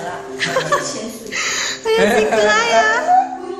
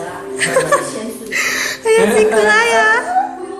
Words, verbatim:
钱数。哎呀，真可爱呀！